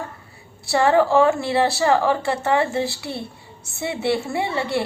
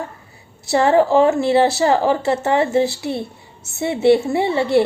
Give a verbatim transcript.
चारों ओर निराशा और कतार दृष्टि से देखने लगे।